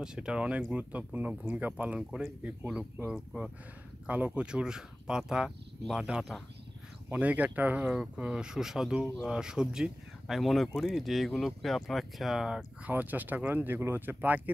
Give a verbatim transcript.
সেটার অনেক গুরুত্বপূর্ণ ভূমিকা পালন করে এই কালো কচুর পাতা বা ডাঁটা অনেক একটা সুস্বাদু সবজি। আমি মনে করি যে এইগুলোকে আপনারা খাওয়ার চেষ্টা করেন, যেগুলো হচ্ছে প্রাকৃতিক